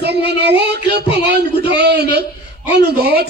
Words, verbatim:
Someone I walk up a line with her and I don't go